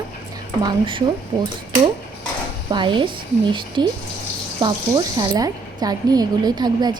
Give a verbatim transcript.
মাংস, পোস্ত, পায়েস, মিষ্টি, পাঁপড়, স্যালাড, চাটনি এগুলোই থাকবে আজকে।